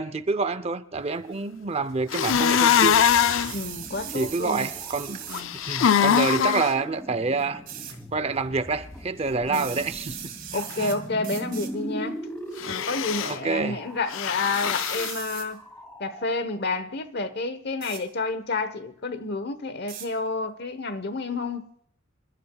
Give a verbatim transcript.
thì cứ gọi em thôi, tại vì em cũng làm về cái mảng công nghệ thông tin. Ừ, quá thì cứ gọi. Còn còn giờ thì chắc là em lại phải uh, quay lại làm việc đây, hết giờ giải lao rồi đấy. Ok ok, bé làm việc đi nha. À, có gì nữa okay. Em rảnh uh, gặp em uh, cà phê mình bàn tiếp về cái cái này để cho em trai chị có định hướng theo, theo cái ngành giống em không?